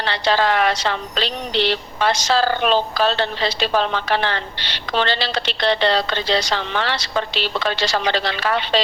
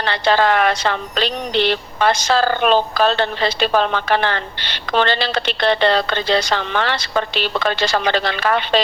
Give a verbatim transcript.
acara sampling di pasar lokal dan festival makanan. Kemudian yang ketiga ada kerjasama, seperti bekerja sama dengan kafe,